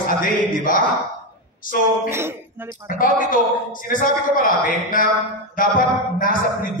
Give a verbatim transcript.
a day, di ba? So, about ito, sinasabi ko parati na dapat nasa